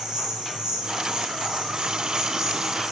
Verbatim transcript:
(no speech)